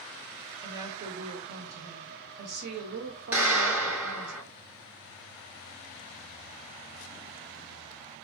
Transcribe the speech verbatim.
And after we will come to him. I see a little fire.